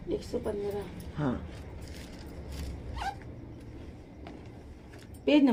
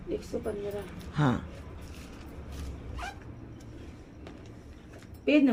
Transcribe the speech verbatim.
एक सौ पंद्रह हाँ पेज